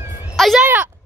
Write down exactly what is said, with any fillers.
Isaiah!